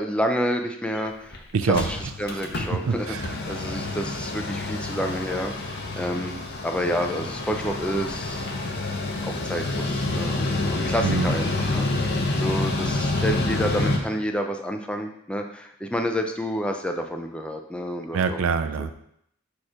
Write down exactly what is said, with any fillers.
Lange nicht mehr Ich auch. klassisches Fernseher geschaut. Also, das ist wirklich viel zu lange her. Ähm, aber ja, also SpongeBob ist auf Zeit und 'n Klassiker einfach, ne? So, das kennt jeder, damit kann jeder was anfangen, ne? Ich meine, selbst du hast ja davon gehört, ne? Und du hast Ja ja auch klar, ja.